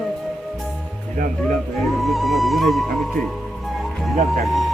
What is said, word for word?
দিলাম দিলাম তোমার দুজন এই যে স্বামীর দিলাম চাকরি।